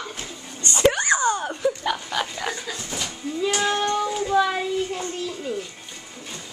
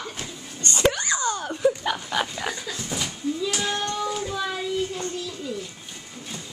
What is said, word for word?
Stop! Nobody can beat me.